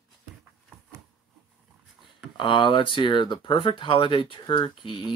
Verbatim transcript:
Uh, let's see here. The Perfect Holiday Turkey